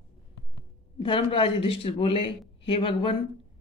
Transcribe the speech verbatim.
धर्मराज युधिष्ठिर बोले, हे भगवान,